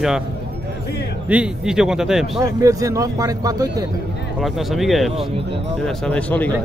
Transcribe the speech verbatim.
Já. E, e teu contato é? nove mil dezenove, quarenta e quatro, oitenta. Falar com nosso amigo é Epson. Ele é só ligar.